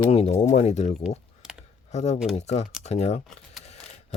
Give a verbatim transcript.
비용이 너무 많이 들고 하다 보니까 그냥